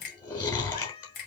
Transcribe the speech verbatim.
(no speech)